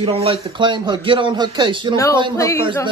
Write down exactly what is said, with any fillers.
You don't like to claim her, get on her case. You don't no, claim please her first don't.